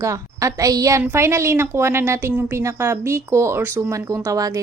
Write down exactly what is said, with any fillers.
ka. At ayan, finally nakuha na natin yung pinaka biko or suman kung tawagin